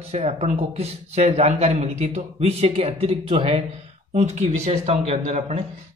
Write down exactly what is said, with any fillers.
से अपन को किस से जानकारी मिलती है, तो विषय के अतिरिक्त जो है उसकी विशेषताओं के अंदर अपने